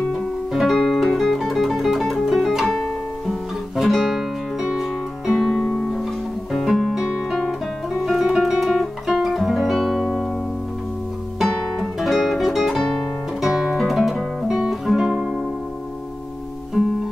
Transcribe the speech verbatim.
(no speech)